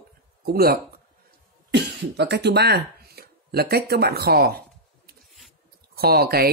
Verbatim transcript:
cũng được. Và cách thứ ba là cách các bạn khò khò cái